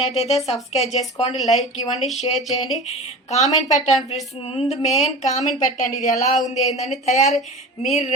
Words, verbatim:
అయితే సబ్స్క్రైబ్ చేసుకోండి, లైక్ ఇవ్వండి, షేర్ చేయండి, కామెంట్ పెట్టండి ఫ్రెండ్స్. ముందు మెయిన్ కామెంట్ పెట్టండి, ఇది ఎలా ఉంది ఏందని తయారు మీరు